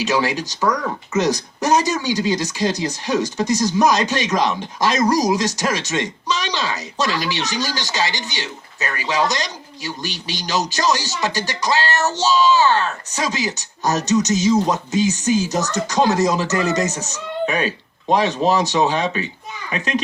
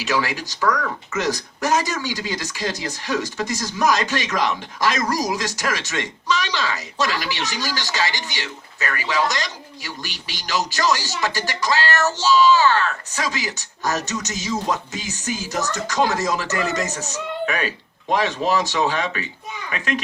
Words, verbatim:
donated sperm. Gross. Well, I don't mean to be a discourteous host, but this is my playground. I rule this territory. My, my. What an amusingly misguided view. Very well, then. You leave me no choice but to declare war. So be it. I'll do to you what B C does to comedy on a daily basis. Hey, why is Juan so happy? I think